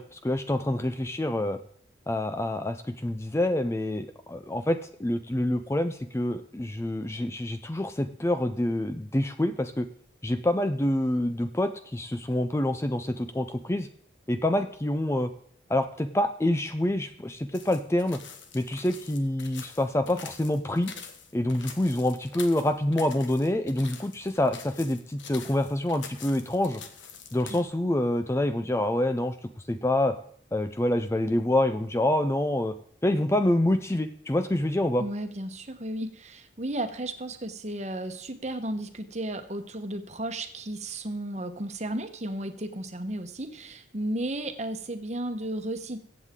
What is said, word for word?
Parce que là, j'étais en train de réfléchir, heu, à à à ce que tu me disais, mais heu, en fait, le le le problème, c'est que je j'ai j'ai j'ai toujours cette peur de d'échouer parce que j'ai pas mal de de potes qui se sont un peu lancés dans cette auto-entreprise et pas mal qui ont, heu, alors peut-être pas échoué, je c'est peut-être pas le terme, mais tu sais, qui enfin, ça a pas forcément pris et donc du coup, ils ont un petit peu rapidement abandonné et donc du coup, tu sais, ça ça fait des petites, heu, conversations un petit peu étranges dans le sens où, heu, tu en as, ils vont dire: «Ah ouais, non, je te conseille pas». Heu, tu vois, là, je vais aller les voir, ils vont me dire: «Oh non», heu, tu vois, ils vont pas me motiver. Tu vois ce que je veux dire ou pas? Ouais, bien sûr, oui, oui. Oui, après, je pense que c'est euh, super d'en discuter euh, autour de proches qui sont euh, concernés, qui ont été concernés aussi. Mais euh, c'est bien de reciter